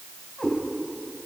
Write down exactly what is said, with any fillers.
(no speech)